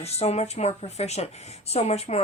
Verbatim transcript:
so much more proficient, so much more